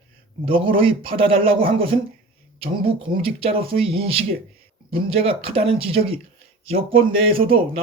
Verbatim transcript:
너그러이 받아달라고 한 것은 정부 공직자로서의 인식에 문제가 크다는 지적이 여권 내에서도